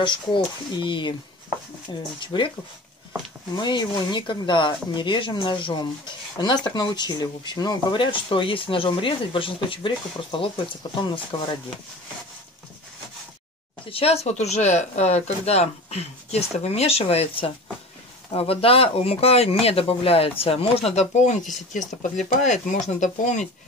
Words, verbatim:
рожков и э, чебуреков мы его никогда не режем ножом. Нас так научили, в общем. Но говорят, что если ножом резать, большинство чебуреков просто лопается потом на сковороде. Сейчас вот уже, э, когда тесто вымешивается, вода, мука не добавляется. Можно дополнить, если тесто подлипает, можно дополнить